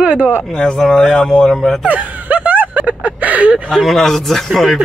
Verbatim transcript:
Ne znam, ali ja moram, brate. Ajmo nazad za novi